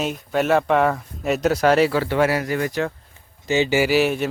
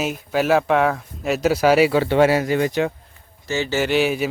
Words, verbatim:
ਪਹਿਲਾਂ ਆਪਾਂ ਇੱਧਰ ਸਾਰੇ ਗੁਰਦੁਆਰਿਆਂ ਦੇ ਵਿੱਚ ਅਤੇ ਡੇਰੇ ਜਿਵੇਂ